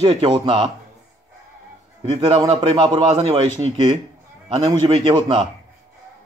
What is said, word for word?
že je těhotná, kdy teda ona prej má provázané vaječníky a nemůže být těhotná.